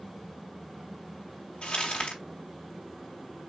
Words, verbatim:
(no speech)